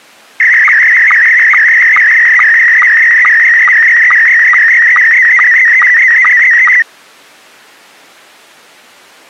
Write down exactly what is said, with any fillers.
(no speech)